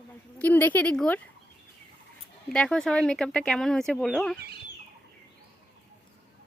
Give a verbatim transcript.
Kim দেখে দিক ঘোর, দেখো সবাই মেকআপটা কেমন হয়েছে বলো।